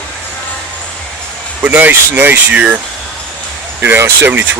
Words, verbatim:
But nice, nice year. You know, seventy-three.